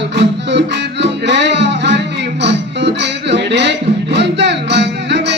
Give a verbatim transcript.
முத்துதிரும்